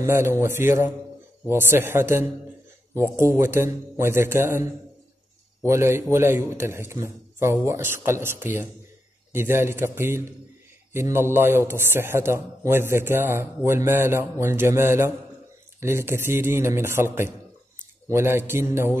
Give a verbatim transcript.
مالا وفيرا وصحة وقوة وذكاء ولا, ولا يؤتى الحكمة، فهو أشقى الأشقياء. لذلك قيل إن الله يعطي الصحة والذكاء والمال والجمال للكثيرين من خلقه، ولكنه